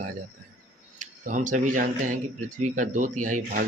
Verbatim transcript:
कहा जाता है। तो हम सभी जानते हैं कि पृथ्वी का दो तिहाई भाग